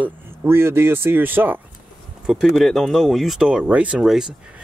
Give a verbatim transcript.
Real deal serious shop. For people that don't know, when you start racing racing,